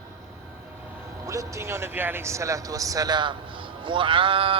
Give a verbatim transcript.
ሁለተኛው ነቢዩ ዓለይሂ ሰላቱ ወሰላም ሙዓ